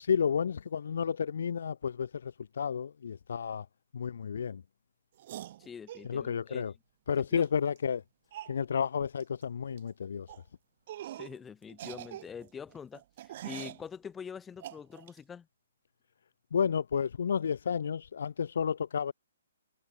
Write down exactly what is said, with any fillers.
Sí, lo bueno es que cuando uno lo termina, pues ves el resultado y está muy, muy bien. Sí, Es lo que yo definitivamente. creo. Pero sí es Yo, verdad que, que en el trabajo a veces hay cosas muy, muy tediosas. sí, definitivamente. Eh, te iba a preguntar, ¿y cuánto tiempo llevas siendo productor musical? Bueno, pues unos diez años. Antes solo tocaba